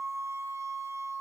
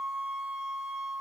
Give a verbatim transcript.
(no speech)